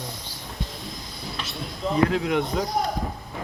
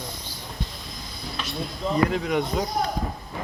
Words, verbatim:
İşte yeri biraz zor.